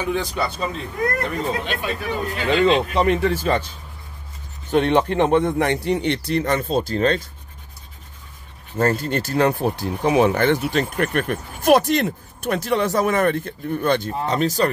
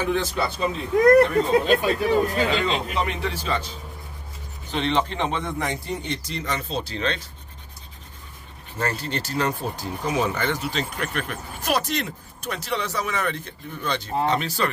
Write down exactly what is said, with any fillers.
Do the scratch, come D. There we go. There we go. Come into the scratch. So the lucky numbers is nineteen, eighteen, and fourteen, right? nineteen, eighteen, and fourteen. Come on, I just do things quick, quick, quick. fourteen! twenty dollars I win already, Raji. Uh, I mean, sorry.